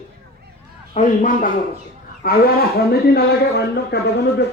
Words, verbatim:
আৰু ইমান ডাঙৰ বস্তু আৰু আমাৰ সমিতি নালাগে অন্য কেইবাজনো